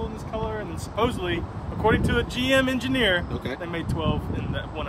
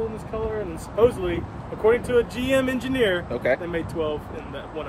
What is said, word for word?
in this color, and then supposedly, according to a G M engineer, okay, they made twelve in that one.